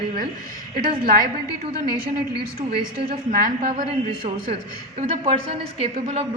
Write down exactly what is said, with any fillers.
very well. It is liability to the nation. It leads to wastage of manpower and resources. If the person is capable of